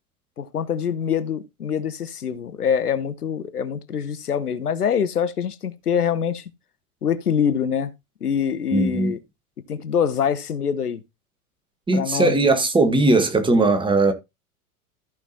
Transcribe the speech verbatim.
Por conta de medo medo excessivo. É é muito é muito prejudicial mesmo. Mas é isso, eu acho que a gente tem que ter realmente o equilíbrio, né. Uhum. E e e tem que dosar esse medo aí, E pra se não e as fobias que a turma, hã